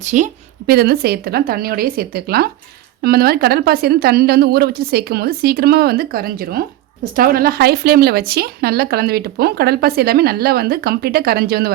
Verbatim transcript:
வச்சு இப்போ இதை வந்து சேர்த்துக்கலாம், தண்ணியோடையே சேர்த்துக்கலாம். நம்ம இந்த மாதிரி கடல் பாசி வந்து தண்ணியில் வந்து ஊற வச்சு சேர்க்கும் போது சீக்கிரமாக வந்து கரைஞ்சிரும். ஸ்டவ் நல்லா ஹை ஃப்ளேமில் வச்சு நல்லா கலந்து விட்டுப்போம். கடல் பாசி எல்லாமே நல்லா வந்து கம்ப்ளீட்டாக கரைஞ்சி வந்து